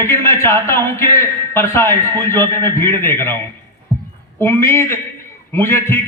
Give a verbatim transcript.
लेकिन मैं चाहता हूं कि परसा स्कूल जो अभी मैं भीड़ देख रहा हूं, उम्मीद मुझे थी